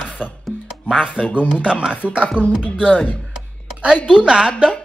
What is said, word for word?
Massa, massa, eu ganho muita massa. Eu tava ficando muito grande. Aí do nada,